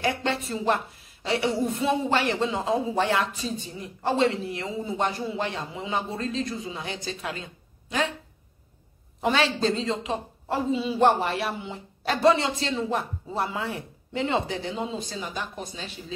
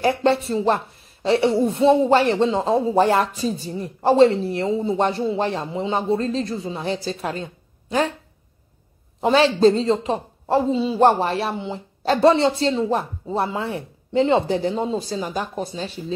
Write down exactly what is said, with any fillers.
ekpe tin wa uvon wa ye we no o wa ya tin di ni o we mi ni yen unu wa ju wa ya mo na go really juice na he take carry eh o ma gbe mi yo to o wu wa wa ya mo e bo ni o ti enu wa wa ma he many of them they don't know say na that course na she